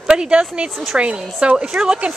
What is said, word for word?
but he does need some training. So if you're looking